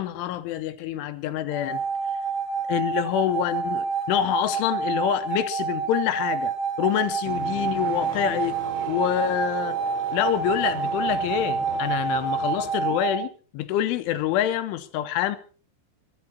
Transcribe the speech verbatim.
نهار ابيض يا كريم على الجمدان، اللي هو نوعها اصلا اللي هو ميكس بين كل حاجه، رومانسي وديني وواقعي و لا وبيقول لك بتقول لك ايه، انا انا لما خلصت الروايه دي بتقول لي الروايه مستوحاه